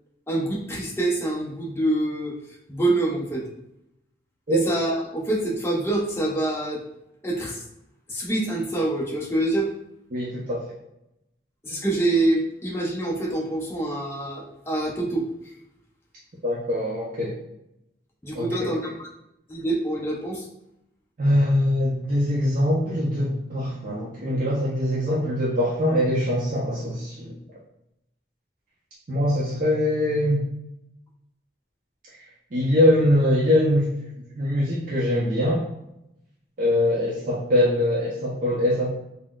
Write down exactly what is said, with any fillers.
un goût de tristesse, un goût de bonhomme en fait. Et ça, en fait, cette faveur, ça va être sweet and sour, tu vois ce que je veux dire? Oui, tout à fait. C'est ce que j'ai imaginé en fait en pensant à, à Toto. D'accord, ok. Du coup, okay. Toi, t'as une idée pour une réponse? Euh, des exemples de parfums. Donc, une glace avec des exemples de parfums et des chansons associées. Moi, ce serait. Il y a une, il y a une, une musique que j'aime bien. Euh, elle s'appelle, elle s'appelle, elle s'appelle